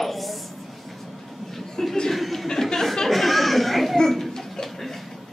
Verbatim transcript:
Yes.